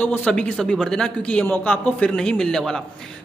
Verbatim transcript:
तो वो सभी की सभी भर देना, क्योंकि ये मौका आपको फिर नहीं मिलने वाला।